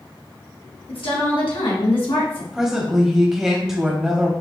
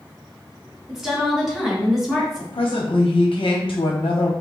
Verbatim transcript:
It's done all the time in the smart cell. Presently he came to another